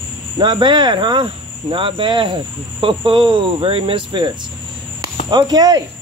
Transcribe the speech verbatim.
Not bad, huh? Not bad. Oh, very Misfits. Okay.